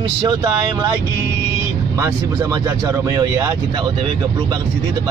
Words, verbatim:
Showtime lagi. Masih bersama Caca Romeo ya. Kita O T W ke Pelumpang City.